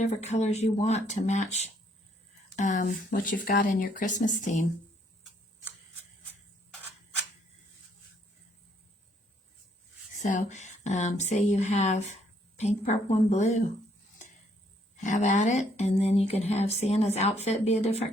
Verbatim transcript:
whatever colors you want to match um, what you've got in your Christmas theme. So um, say you have pink, purple, and blue. Have at it, and then you can have Santa's outfit be a different